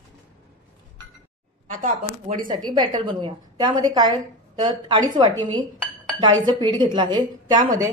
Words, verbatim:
आता आपण वडीसाठी बॅटर बनवूया. त्यामध्ये काय तर अडीच वाटी मी डाळीचं पीठ घेतलं आहे. त्यामध्ये